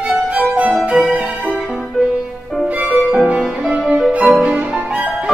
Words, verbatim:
(no speech)